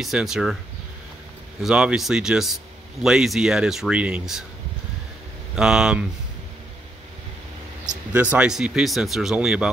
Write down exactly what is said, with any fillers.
sensor is obviously just lazy at its readings. Um, this I C P sensor is only about